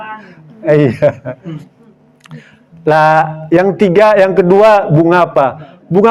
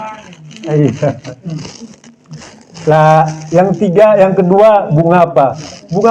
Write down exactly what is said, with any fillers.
Iya. Nah, yang tiga, yang kedua bunga apa? Bunga